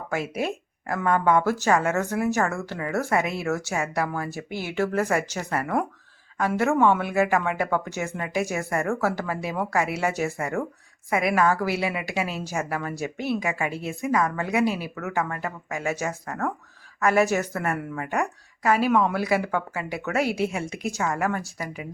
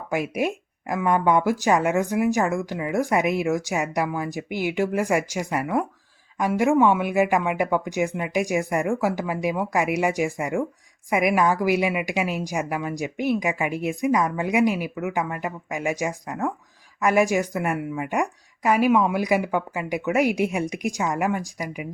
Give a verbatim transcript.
అయితే మా బాబు చాలా రోజుల నుంచి అడుగుతున్నాడు. సరే ఈరోజు చేద్దాము అని చెప్పి యూట్యూబ్లో సెర్చ్ చేశాను. అందరూ మామూలుగా టమాటా పప్పు చేసినట్టే చేశారు, కొంతమంది ఏమో కర్రీలా చేశారు. సరే నాకు వీలైనట్టుగా నేను చేద్దామని చెప్పి ఇంకా కడిగేసి నార్మల్గా నేను ఇప్పుడు టమాటా పప్పు ఎలా చేస్తానో అలా చేస్తున్నాను అనమాట. కానీ మామూలు కందిపప్పు కంటే కూడా ఇది హెల్త్కి చాలా మంచిదంటండి.